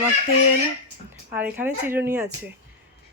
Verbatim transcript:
আমার তেল আর এখানে চিরুনি আছে,